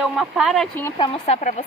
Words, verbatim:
Uma paradinha para mostrar para vocês